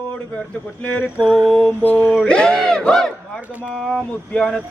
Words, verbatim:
Perth കൊട്ടിലേറി പോകുമ്പോൾ മാർഗമാം ഉദ്യാനത്തിൽ